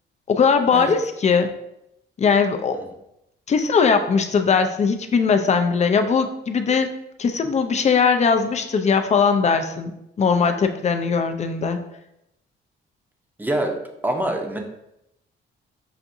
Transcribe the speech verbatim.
O kadar Evet. bariz ki. Yani o, kesin o yapmıştır dersin hiç bilmesen bile. Ya bu gibi de kesin bu bir şeyler yazmıştır ya falan dersin. Normal tepkilerini gördüğünde. Ya ama